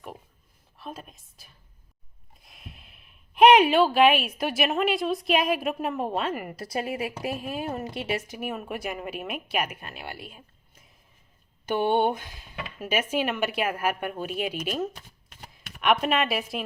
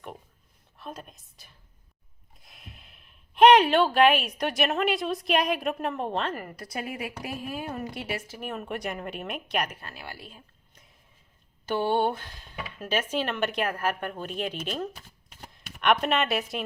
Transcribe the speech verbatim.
go. All the best. Hello guys, तो जिन्होंने choose किया है ग्रुप नंबर वन, तो चलिए देखते हैं उनकी डेस्टिनी उनको जनवरी में क्या दिखाने वाली है। तो डेस्टिनी नंबर के आधार पर हो रही है रीडिंग। अपना डेस्टिनी